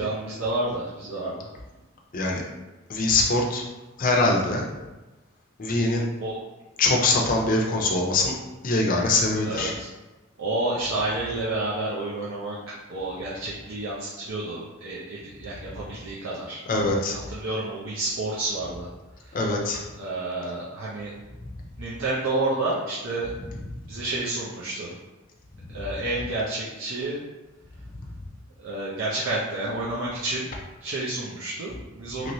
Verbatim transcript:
Ya bizde vardı, bizde vardı. Yani Wii Sport herhalde Wii'nin o çok satan bir ev konsolu olmasının yegane sebebidir. Evet. O işte aileyle beraber oyun oynamak, o gerçekliği yansıtıyordu e, e, yani yapabildiği kadar. Evet. Hatırlıyorum o Wii Sports vardı. Evet. Ee, hani Nintendo orada işte bize şey sunmuştu. Ee, en gerçekçi, e, gerçek hayatta yani oynamak için şey sunmuştu. Biz onu